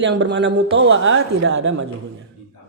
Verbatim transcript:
yang bermakna mutawaa tidak ada majhulnya.